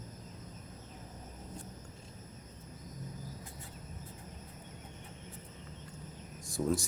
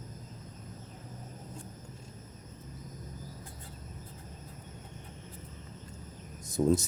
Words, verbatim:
ศูนย์